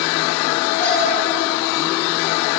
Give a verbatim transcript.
(no speech)